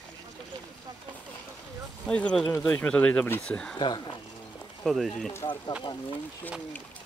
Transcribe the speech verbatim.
No i zobaczymy, dojdźmy do tej tablicy. Tak. Podejdź. Karta pamięci.